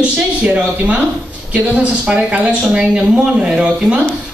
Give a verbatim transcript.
Έχει ερώτημα, και εδώ θα σας παρακαλέσω να είναι μόνο ερώτημα,